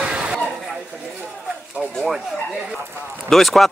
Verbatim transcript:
Dois, quatro.